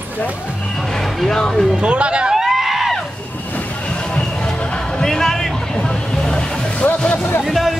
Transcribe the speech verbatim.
थोड़ा क्या नीला नीला